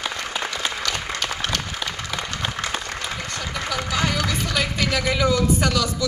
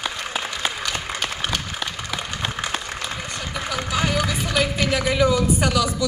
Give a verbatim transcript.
Aš ant kalvarijų visą laiką tai negaliu ant scenos būti.